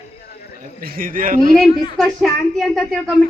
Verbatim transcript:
ನೀನೇನ್ ಡಿಸ್ಕೋ ಶಾಂತಿ ಅಂತ ತಿಳ್ಕೊಂಬಿಟ್ಟು